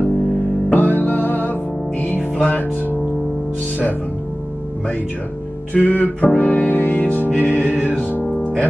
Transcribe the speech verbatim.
I love E flat seven major to praise his